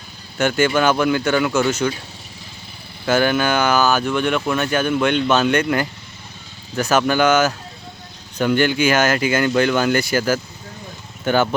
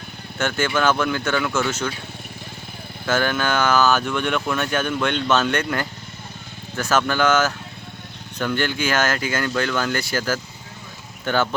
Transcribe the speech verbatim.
तर ते पण आपण मित्रांनो करू शूट, कारण आजूबाजूला कोणाचे अजून बैल बांधलेत नाही. जसं आपल्याला समजेल की ह्या ह्या ठिकाणी बैल बांधले शेतात तर आपण